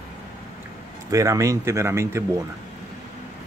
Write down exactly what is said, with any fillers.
veramente veramente buona.